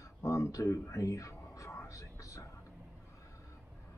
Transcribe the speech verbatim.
One, two, three, four, five, six, seven.